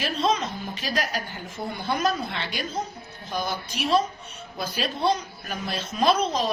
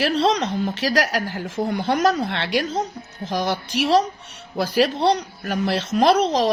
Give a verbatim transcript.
هعجنهم هم كده، انا هلفهم هم وهعجنهم وهغطيهم واسيبهم لما يخمروا